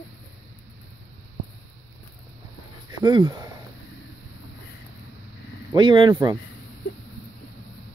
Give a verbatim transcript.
Woo. Where you running from?